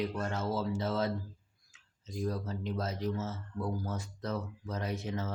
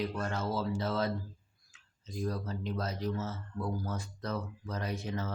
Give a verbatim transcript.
એકવાર આવો અમદાવાદ રિવરફ્રન્ટની બાજુમાં બહુ મસ્ત ભરાય છે નવા